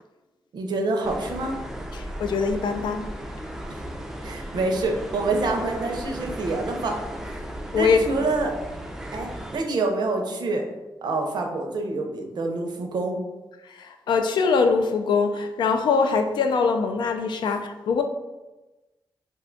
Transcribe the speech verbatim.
你觉得好吃吗？我觉得一般般。没事，我们下回再试试别的吧。那我也除了，哎，那你有没有去呃法国最有名的卢浮宫？呃去了卢浮宫，然后还见到了蒙娜丽莎。不过